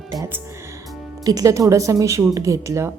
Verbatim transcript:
त्याच तिथलं थोडंसं मी शूट घेतलं